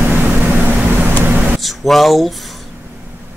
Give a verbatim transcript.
twelve